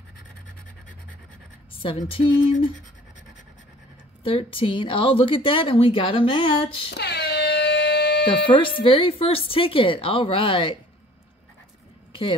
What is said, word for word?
seventeen, thirteen. Oh, look at that. And we got a match. The first, very first ticket. All right. Okay.